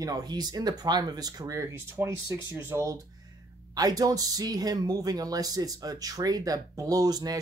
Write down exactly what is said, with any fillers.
You know, he's in the prime of his career. He's twenty-six years old. I don't see him moving unless it's a trade that blows Nash